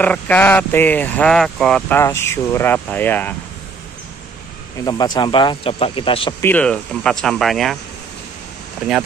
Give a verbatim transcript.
K T H Kota Surabaya. Ini tempat sampah, coba kita sepil tempat sampahnya. Ternyata